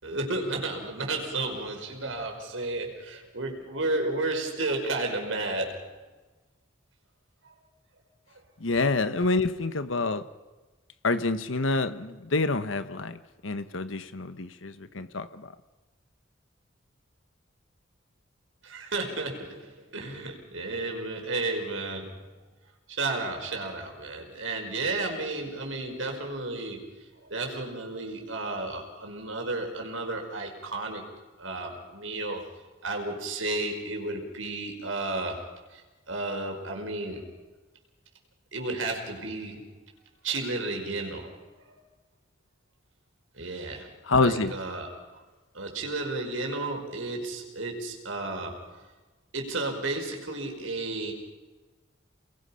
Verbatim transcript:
Not so much, you know what I'm saying? We're we're we're still kind of mad. Yeah, and when you think about Argentina, they don't have like any traditional dishes we can talk about. Yeah, man. Hey, man. Shout out, shout out, man. And yeah, I mean, I mean, definitely, definitely, uh, another another iconic uh, meal. I would say it would be. Uh, uh, I mean, it would have to be chile relleno. Yeah, How is like it? uh, uh chile relleno. It's it's uh it's uh basically